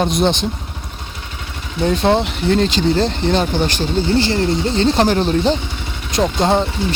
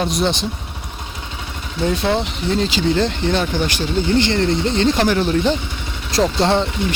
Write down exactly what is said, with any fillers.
düzelsin. Meyfa yeni ekibiyle, yeni arkadaşlarıyla, yeni jeneriğiyle, yeni kameralarıyla çok daha iyi